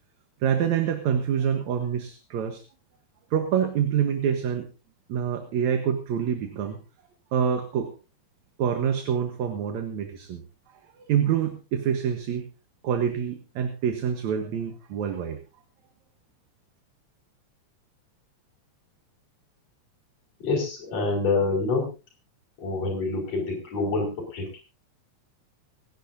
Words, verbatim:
Rather than the confusion or mistrust, proper implementation, uh, A I could truly become a co- cornerstone for modern medicine, improve efficiency, quality, and patients' well-being worldwide. Yes, and uh, you know, when we look at the global public